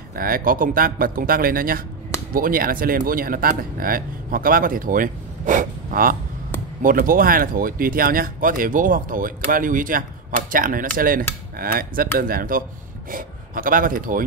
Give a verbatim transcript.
Đấy, có công tắc, bật công tắc lên đấy nhá. Vỗ nhẹ nó sẽ lên, vỗ nhẹ nó tắt này. Đấy, hoặc các bác có thể thổi này. Đó. Một là vỗ, hai là thổi, tùy theo nhá. Có thể vỗ hoặc thổi, các bác lưu ý cho em. Hoặc chạm này nó sẽ lên này. Đấy, rất đơn giản thôi. Hoặc các bác có thể thổi